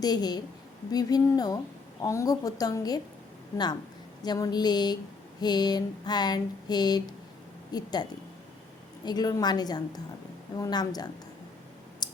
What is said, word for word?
দেহের বিভিন্ন অঙ্গ প্রত্যঙ্গের নাম, যেমন লেগ, হ্যান্ড হ্যান্ড হেড ইত্যাদি। এগুলোর মানে জানতে হবে এবং নাম জানতে হবে।